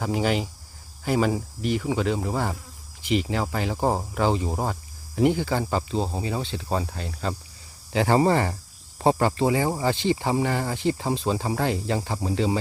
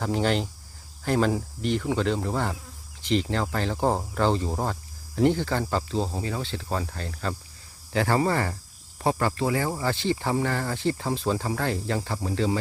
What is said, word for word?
ทำยังไงให้มันดีขึ้นกว่าเดิมหรือว่าฉีกแนวไปแล้วก็เราอยู่รอดอันนี้คือการปรับตัวของพี่น้องเกษตรกรไทยนะครับแต่ถามว่าพอปรับตัวแล้วอาชีพทำนาอาชีพทำสวนทำไร่ยังทำเหมือนเดิมไหม